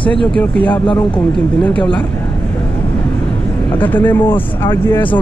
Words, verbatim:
En serio, creo que ya hablaron con quien tenían que hablar. Acá tenemos R G S